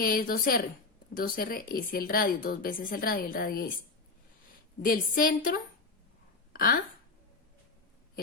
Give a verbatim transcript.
¿Qué es dos erre? dos erre es el radio, dos veces el radio. El radio es del centro a